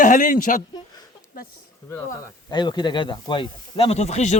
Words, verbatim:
هلين شط بس. ايوه كده جدع كويس. لا ما تنفخيش